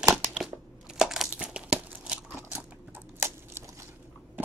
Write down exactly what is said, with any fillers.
(no speech)